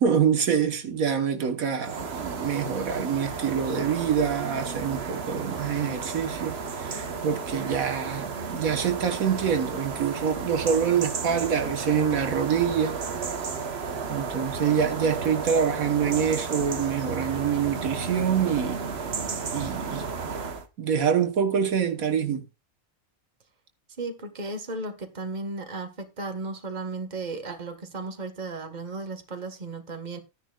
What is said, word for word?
Entonces ya me toca mejorar mi estilo de vida, hacer un poco de más ejercicio, porque ya, ya se está sintiendo, incluso no solo en la espalda, a veces en la rodilla. Entonces ya, ya estoy trabajando en eso, mejorando mi nutrición y, y dejar un poco el sedentarismo. Sí, porque eso es lo que también afecta no solamente a lo que estamos ahorita hablando de la espalda, sino también